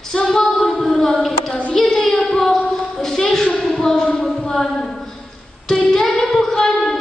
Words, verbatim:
Само кульбу років та звідає Бог, усе, що по Божому плану. Той день епохальний